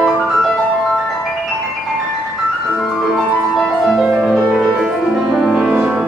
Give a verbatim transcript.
(no speech)